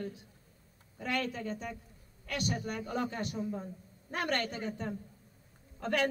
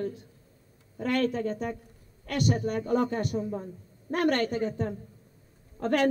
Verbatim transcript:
rejtegetek esetleg a lakásomban. Nem rejtegetem. A